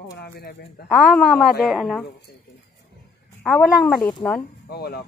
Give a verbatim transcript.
Ako na binibenta. Ah, mga mother, ano? Ah, walang maliit nun? Oo, wala.